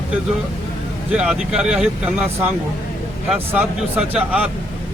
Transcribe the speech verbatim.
ते जो जे अधिकारी आहेत त्यांना सांगू ह्या सात दिवसाच्या आत